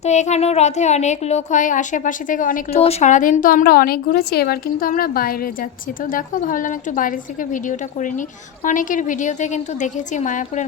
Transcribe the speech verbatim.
তো এখানেও রথে অনেক লোক হয়, আশেপাশে থেকে অনেক লোক। তো সারাদিন তো আমরা অনেক ঘুরেছি, এবার কিন্তু আমরা বাইরে যাচ্ছি। তো দেখো ভাবলাম একটু বাইরে থেকে ভিডিওটা করে নিই। অনেকের ভিডিওতে কিন্তু দেখেছি মায়াপুরের